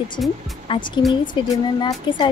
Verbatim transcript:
Kitchen. आज की मेरी इस वीडियो में मैं आपके साथ